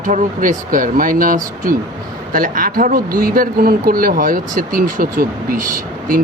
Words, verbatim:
আঠারো উপরে square minus two, তাহলে আঠারো দুইবার গুণন করলে হয় হচ্ছে তিনশো চব্বিশ।